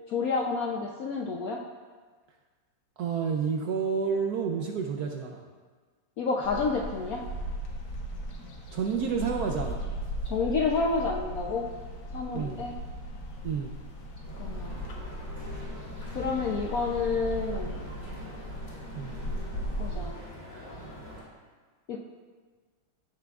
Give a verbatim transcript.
조리하거나 하는데 쓰는 도구야? 아, 이걸로 음식을 조리하진 않아. 이거 가전제품이야? 전기를 사용하지 않아. 전기를 사용하지 않는다고? 사물인데? 음. 음. 그러면 이거는 보자. 이